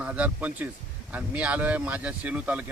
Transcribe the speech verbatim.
हजार पंचवीस आणि मी आलो आहे माझ्या सेलू तालुक्यात